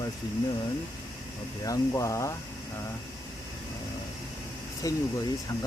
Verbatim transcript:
할 수 있는 배양과 생육의 상관